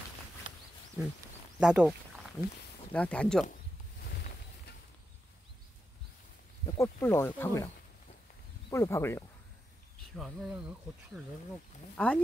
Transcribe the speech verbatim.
응, 나도. 응? 나한테 앉아. 꽃 불러 박으려고. 불러 박으려고. 비가 안 올라가 고추를 내려놓고. 아니.